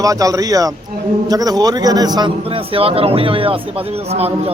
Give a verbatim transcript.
ਸੇਵਾ ਚੱਲ ਰਹੀ ਆ ਜਾਂ ਕਿਤੇ ਹੋਰ ਵੀ ਕਿਸੇ ਨੇ ਸੰਗਤ ਨੇ ਸੇਵਾ ਕਰਾਉਣੀ ਹੋਵੇ ਆਸੇ ਪਾਸੇ ਵੀ ਸਮਾਗਮ